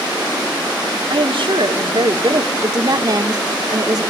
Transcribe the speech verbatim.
I am sure it was very good. It did not mend, and it was